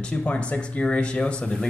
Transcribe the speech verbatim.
two point six gear ratio, so the